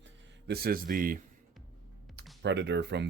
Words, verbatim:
This is the Predator from